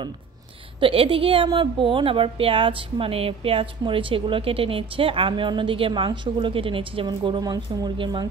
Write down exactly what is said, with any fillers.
তো এদিকে আমার বোন আবার পেঁয়াজ মানে পেঁয়াজ মরিচ এগুলো কেটে নিচ্ছে, আমি অন্যদিকে মাংসগুলো কেটে নিচ্ছি, যেমন গরু মাংস, মুরগির মাংস